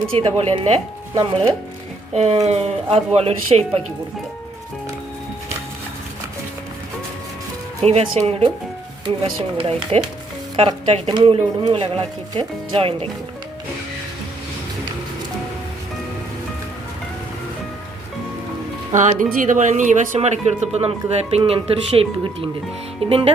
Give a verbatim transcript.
ചെയ്ത പോലെ തന്നെ നമ്മൾ അതുപോലെ ഒരു ഷേപ്പാക്കി കൊടുക്കുക. ഈ വശം കൂടും ഈ വശം കൂടായിട്ട് കറക്റ്റായിട്ട് മൂലോട് മൂലകളാക്കിയിട്ട് ജോയിൻ്റ് ആക്കി കൊടുക്കുക. ആദ്യം ചെയ്ത പോലെ തന്നെ ഈ വശം മടക്കി കൊടുത്തപ്പോൾ നമുക്ക് ഇപ്പം ഇങ്ങനത്തെ ഒരു ഷേപ്പ് കിട്ടിയിട്ടുണ്ട്. ഇതിൻ്റെ